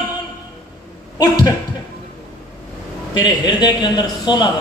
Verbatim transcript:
उठ, तेरे हृदय के अंदर सोलह